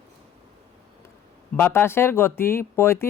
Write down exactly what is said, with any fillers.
বাতাসের গতি পঁয়ত্রিশ